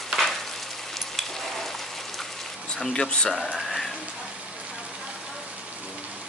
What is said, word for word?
삼겹살.